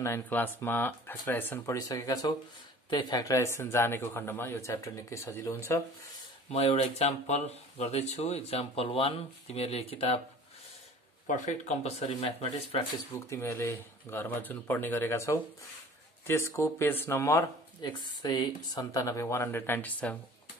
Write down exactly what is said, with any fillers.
Nine क्लासमा factorisation पढिसकेका छौं। त्यही फ्याक्टराइजेसन जानेको खण्डमा यो च्याप्टर निकै सजिलो हुन्छ। म एउटा एक्जाम्पल गर्दै छु। एक्जाम्पल वन, तिमीहरूले किताब perfect compulsory mathematics practice book तिमीहरूले घरमा जुन पढ्ने गरेका छौ त्यसको पेज नम्बर एक सय सन्तानब्बे वान हन्ड्रेड नाइन्टी सेभेन